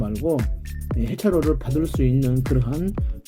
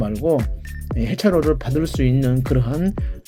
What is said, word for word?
말고 해차료를 받을 수 있는 그러한